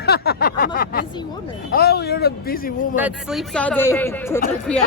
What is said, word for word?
I'm a busy woman. Oh, you're a busy woman. That sleeps all day till two p m